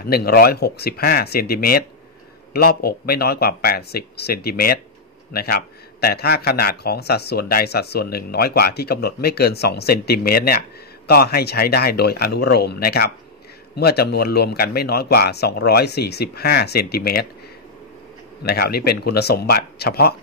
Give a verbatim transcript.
หนึ่งร้อยหกสิบห้าเซนติเมตรรอบอกไม่น้อยกว่าแปดสิบเซนติเมตรนะครับแต่ถ้าขนาดของสัดส่วนใดสัดส่วนหนึ่งน้อยกว่าที่กำหนดไม่เกินสองเซนติเมตรเนี่ยก็ให้ใช้ได้โดยอนุโลมนะครับเมื่อจำนวนรวมกันไม่น้อยกว่าสองร้อยสี่สิบห้าเซนติเมตรนะครับนี่เป็นคุณสมบัติเฉพาะ